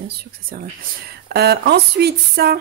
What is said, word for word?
Bien sûr que ça sert à rien. Euh, ensuite, ça,